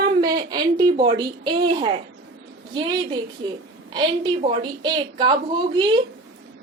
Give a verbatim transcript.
में एंटीबॉडी ए है, ये देखिए एंटीबॉडी ए कब होगी,